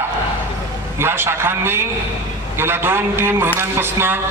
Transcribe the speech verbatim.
या शाखांनी गेल्या दोन तीन महिन्यांपासून